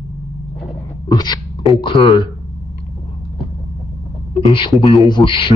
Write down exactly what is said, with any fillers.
It's okay. This will be over soon.